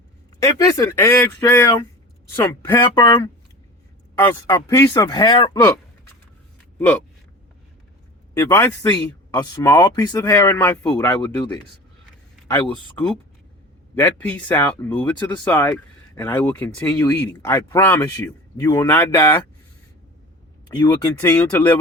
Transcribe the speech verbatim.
If it's an eggshell, some pepper, a, a piece of hair, look, look. If I see a small piece of hair in my food, I will do this. I will scoop that piece out and move it to the side, and I will continue eating. I promise you, you will not die. You will continue to live